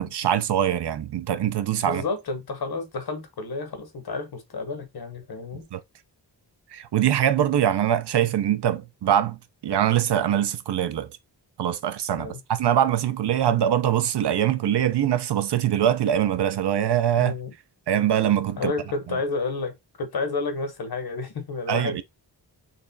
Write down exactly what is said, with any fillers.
مش عيل صغير يعني، انت انت دوس على نفسك. بالظبط، انت خلاص دخلت كلية، خلاص انت عارف مستقبلك يعني، فاهمني. بالظبط. ودي حاجات برضو يعني انا شايف ان انت بعد، يعني انا لسه انا لسه في كليه دلوقتي، خلاص في اخر سنه، مم. بس حاسس ان انا بعد ما اسيب الكليه هبدا برضه ابص لايام الكليه دي نفس بصيتي دلوقتي لايام المدرسه، اللي هو ياه، مم. ايام بقى لما كنت انا بقى. كنت عايز اقول لك كنت عايز اقول لك نفس الحاجة دي ايوه. بالعكس.